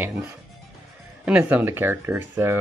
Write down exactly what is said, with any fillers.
and, and then some of the characters, so